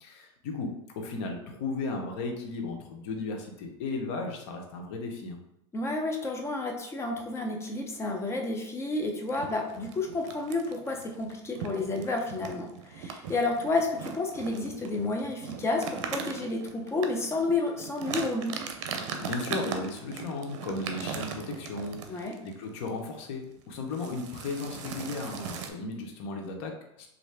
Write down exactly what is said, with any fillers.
Du coup, au final, trouver un vrai équilibre entre biodiversité et élevage, ça reste un vrai défi, hein. Ouais, ouais, je te rejoins là-dessus, hein. Trouver un équilibre, c'est un vrai défi. Et tu vois, bah, du coup, je comprends mieux pourquoi c'est compliqué pour les éleveurs finalement. Et alors, toi, est-ce que tu penses qu'il existe des moyens efficaces pour protéger les troupeaux, mais sans nuire, sans nuire aux loups? Bien sûr, il y a des solutions, hein, comme des chiens de protection, Ouais. des clôtures renforcées, ou simplement une présence régulière, hein, ça limite justement les attaques